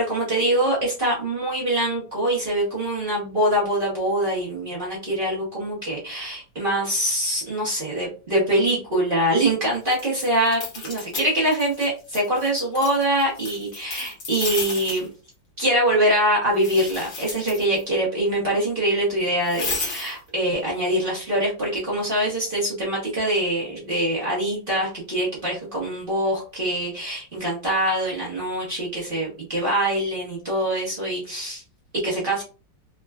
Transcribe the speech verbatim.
Como te digo, está muy blanco y se ve como una boda, boda, boda y mi hermana quiere algo como que más, no sé, de, de película. Le encanta que sea, no sé, quiere que la gente se acuerde de su boda y, y quiera volver a, a vivirla. Eso es lo que ella quiere y me parece increíble tu idea de eh, añadir las flores porque como sabes, este, su temática de, de haditas, que quiere que parezca como un bosque encantado en la noche y que se y que bailen y todo eso y, y que se casen.